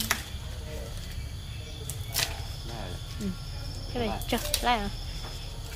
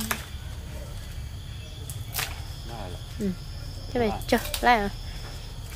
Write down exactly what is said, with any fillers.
ได้แล้วอืมใช่ไหมเจ้าได้เหรอ